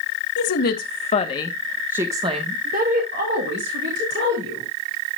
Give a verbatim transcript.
"Isn't it funny," she exclaimed, "that I always forget to tell you?